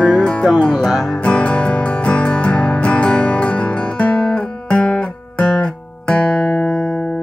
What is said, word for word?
don't lie.